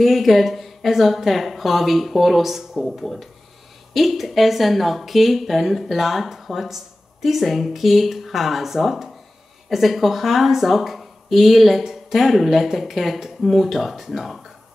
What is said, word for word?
Téged ez a te havi horoszkópod. Itt ezen a képen láthatsz tizenkét házat. Ezek a házak életterületeket mutatnak.